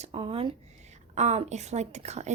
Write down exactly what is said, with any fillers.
on. Um, if like the